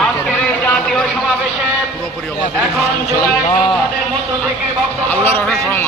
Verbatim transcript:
জাতীয় সমাবেশে এখন জুলাই যোদ্ধাদের মধ্য থেকে বক্তব্য